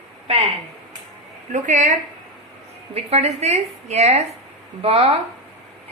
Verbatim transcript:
pen. Look here. Which word is this? Yes, ba